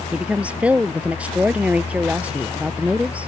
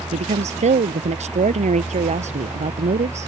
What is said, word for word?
He becomes filled with an extraordinary curiosity about the motives